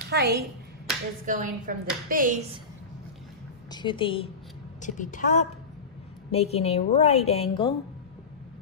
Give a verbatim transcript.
height is going from the base to the tippy top, making a right angle.